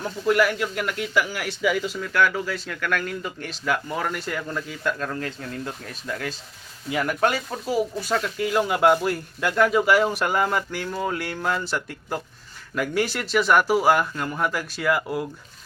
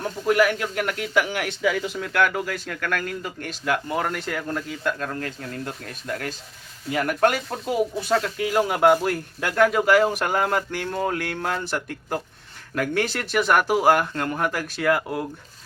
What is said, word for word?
Mapukulaan ko nga nakita nga isda dito sa merkado guys, nga kanang nindot nga isda. Mao ra ni siya ako nakita karon guys nga nindot nga isda guys. Nya nagpalit pud ko og usa ka kilo nga baboy. Daghan jud kayong salamat nimo Liman sa TikTok. Nag-message siya sa ato ah nga mohatag siya og